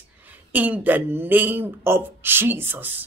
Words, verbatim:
in the name of Jesus.